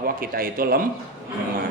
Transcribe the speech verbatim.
bahwa kita itu lem, lemah.